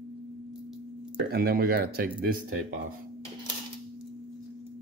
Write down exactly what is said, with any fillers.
And then we gotta take this tape off.